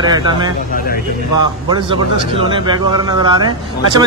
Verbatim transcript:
Item है, वाह बड़े जबरदस्त खिलौने बैग वगैरह नजर आ रहे हैं। अच्छा